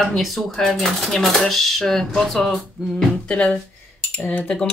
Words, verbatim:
ładnie suche, więc nie ma też po co tyle tego